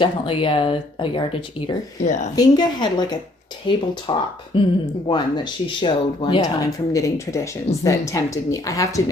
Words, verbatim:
definitely a, a yardage eater. Yeah. Inga had like a tabletop mm-hmm. one that she showed one yeah. time from Knitting Traditions mm-hmm. that tempted me. I have to admit,